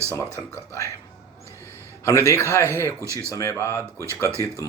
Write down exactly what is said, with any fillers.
समर्थन करता है। हमने देखा है कुछ ही समय बाद कुछ कथित